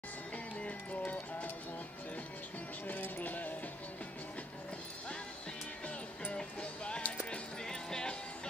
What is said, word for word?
Anymore, I want them to turn black. I see the girls go by dressed in their